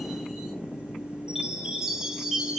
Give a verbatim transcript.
(no speech)